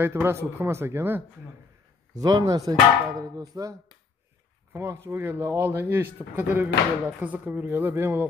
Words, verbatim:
aytib rasud qilmas ekan-a. Zo'r narsa ekan qadrli do'stlar. Qilmoqchi bo'lganlar, oldin eshitib, qidirib yurganlar, qiziqib yurganlar bemalol